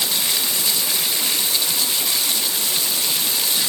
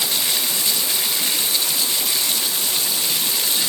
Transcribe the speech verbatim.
(no speech)